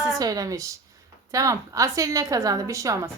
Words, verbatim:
söylemiş. Tamam. Aselina kazandı. Bir şey olmaz.